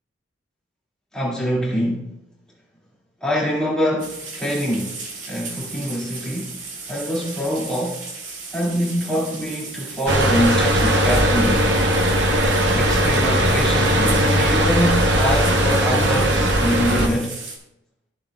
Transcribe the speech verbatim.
Absolutely. I remember failing a cooking recipe I was proud of, and it taught me to follow the instructions carefully, experiment patiently, even ask for advice when needed.